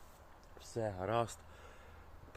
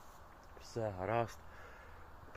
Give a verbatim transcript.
Все гаразд.